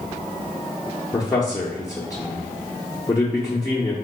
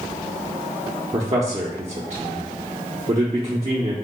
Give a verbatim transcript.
Professor, he said to me, would it be convenient